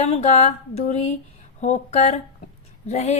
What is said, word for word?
समगा दूरी होकर रहे